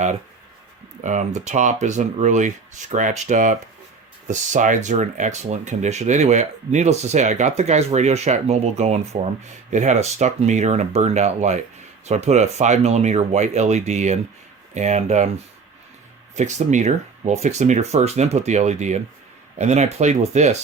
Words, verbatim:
Um, the top isn't really scratched up. The sides are in excellent condition. Anyway, needless to say, I got the guy's Radio Shack Mobile going for him. It had a stuck meter and a burned out light. So I put a five millimeter white L E D in and um, fixed the meter. Well, fix the meter first, then put the L E D in. And then I played with this